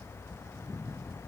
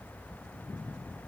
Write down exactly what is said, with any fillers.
(no speech)